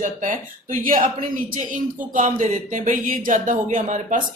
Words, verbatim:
जाता है तो ये अपने नीचे इनको काम दे देते हैं, भाई ये ज्यादा हो गया हमारे पास,